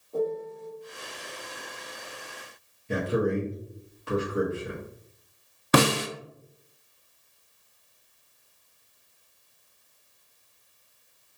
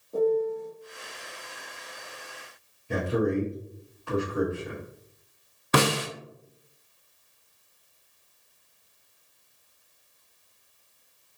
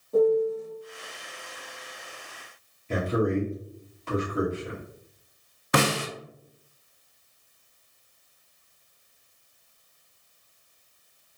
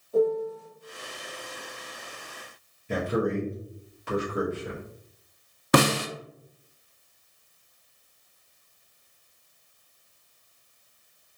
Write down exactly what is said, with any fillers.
Chapter eight, prescription.